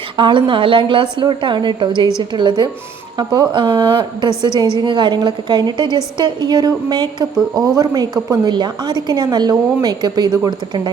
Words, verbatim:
ആൾ നാലാം ക്ലാസ്സിലോട്ടാണ് കേട്ടോ ജയിച്ചിട്ടുള്ളത്. അപ്പോൾ ഡ്രസ്സ് ചേഞ്ചിങ് കാര്യങ്ങളൊക്കെ കഴിഞ്ഞിട്ട് ജസ്റ്റ് ഈ ഒരു മേക്കപ്പ്, ഓവർ മേക്കപ്പ് ഒന്നുമില്ല. ആദ്യമൊക്കെ ഞാൻ നല്ലോണം മേക്കപ്പ് ചെയ്ത് കൊടുത്തിട്ടുണ്ടായിരുന്നു.